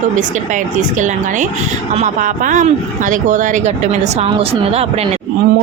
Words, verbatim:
Biscuit packet తీసుకెళ్ళాం. కానీ మా పాప అది గోదావరి గట్టు మీద సాంగ్ వస్తుంది కదా, అప్పుడే